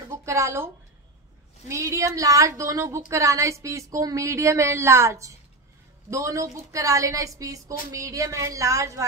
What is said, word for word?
book करा लो, medium large दोनों book कराना इस पीस को, मीडियम एंड लार्ज दोनों बुक करा लेना इस पीस को, मीडियम एंड लार्ज